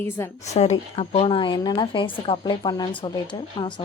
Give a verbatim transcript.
Reason. சரி, அப்போது நான் என்னென்ன ஃபேஸுக்கு அப்ளை பண்ணேன்னு சொல்லிவிட்டு நான் சொல்கிறேன்.